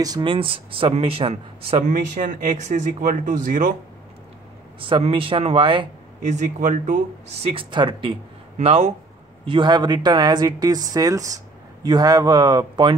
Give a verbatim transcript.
This means submission. Submission x is equal to zero. Submission y is equal to six thirty. Now you have written as it is cells. You have uh, point